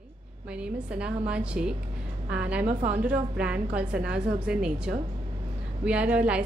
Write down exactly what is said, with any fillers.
My name is Sana Hamad Sheikh and I'm a founder of a brand called Sana's Herbs and Nature. We are a licensed